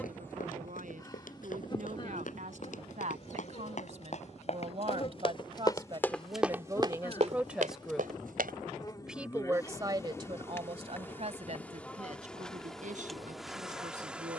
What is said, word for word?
The riot, no doubt as to the fact that congressmen were alarmed by the prospect of women voting as a protest group. People were excited to an almost unprecedented pitch over the issue of